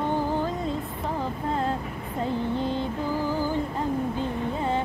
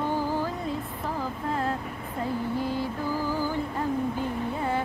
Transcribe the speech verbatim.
المصطفى سيد الأنبياء